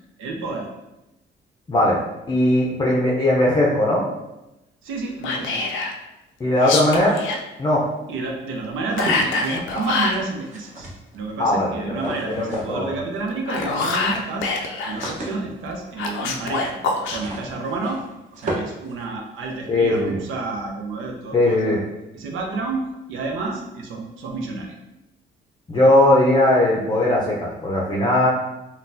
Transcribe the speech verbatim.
El poder. Vale. Y, y envejezco, ¿no? Sí, sí. Madera. ¿Y de la otra manera? No. Y de la, de la otra manera... Trata de probar. Lo que pasa ah, es que de una manera con el poder de Capitán América... Arrojar perlas a los huecos. Con mi casa romano, o sea que es una alta espía que usa como de todo eh, ese background y además sos, sos millonario. Yo diría el poder a secas, porque al final